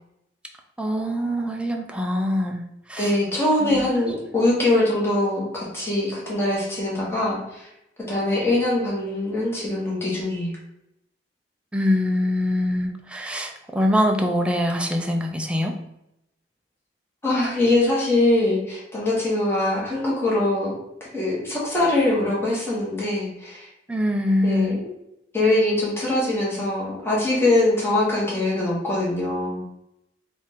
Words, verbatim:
어 일 년 반. 네. 처음에 음. 한 오육 개월 정도 같이 같은 나라에서 지내다가 그다음에 일 년 반은 지금 롱디 중이에요. 음. 얼마나 더 오래 하실 생각이세요? 아 이게 사실 남자 친구가 한국으로 그 석사를 오려고 했었는데 네 음. 계획이 좀 틀어지면서 아직은 정확한 계획은 없거든요.